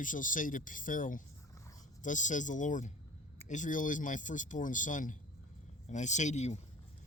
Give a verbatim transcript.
shall say to Pharaoh, Thus says the Lord, Israel is my firstborn son, and I say to you,